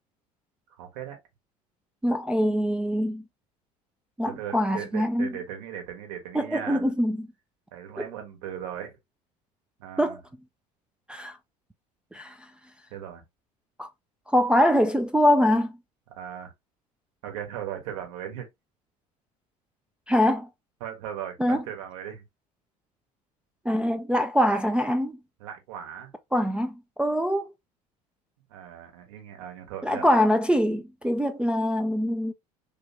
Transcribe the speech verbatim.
Khó phết đấy. Lại lặng quà để, để, để, để, để tôi nghĩ để tôi nghĩ để tôi nghĩ nha. Đấy lúc nãy buồn từ rồi. À. Thế rồi. Khó quá là phải chịu thua mà. À. Ok thôi rồi chơi bảng mới đi. Hả? Thôi, thôi rồi ừ. chơi bảng mới đi. À, lại quả chẳng hạn. Lại quả. Lại quả. Ừ. À, yên nghe, à, nhưng thôi, lại quả nó chỉ cái việc là mình